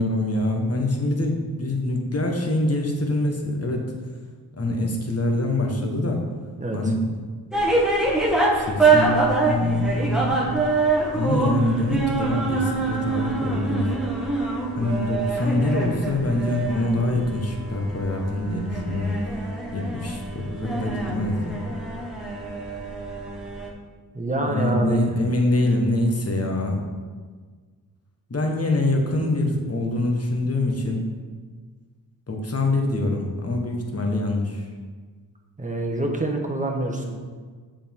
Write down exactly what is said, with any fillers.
Bilmiyorum ya. Hani şimdi bir de bir nükleer şeyin geliştirilmesi, evet, hani eskilerden başladı da Evet. hani seksen yine yani demek ki daha eski bir tarihte olduğunu, hani doksanlar olsa bence hani ona daha yakın ışıklar koyardım diye düşünüyorum. yetmiş dokuzlara da gitmezdi. Yani Yani abi. ne, emin değilim, neyse ya. Ben yine yakın bir olduğunu düşündüğüm için doksan bir diyorum ama büyük ihtimalle yanlış. Ee, Joker'ini kullanmıyorsun.